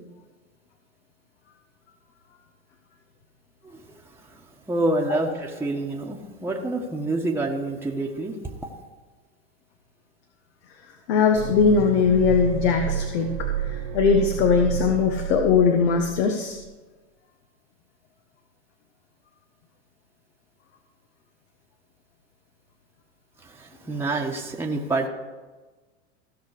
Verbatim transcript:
Oh, I love that feeling, you know. What kind of music are you into lately? I have been on a real jazz kick, rediscovering some of the old masters. Nice. Any part